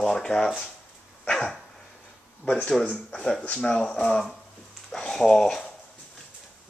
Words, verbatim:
a lot of cats, but it still doesn't affect the smell. Um, oh,